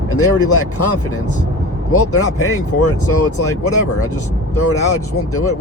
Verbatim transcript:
and they already lack confidence, well, they're not paying for it, so it's like, whatever, I just throw it out, I just won't do it.